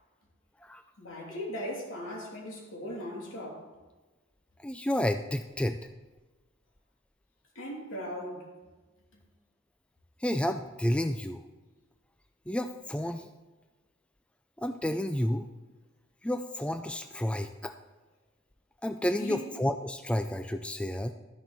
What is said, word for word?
Battery dies fast when you scroll non-stop. You're addicted. And proud. Hey, I'm telling you, your phone, I'm telling you, your phone to strike. I'm telling your phone to strike, I should say. Huh?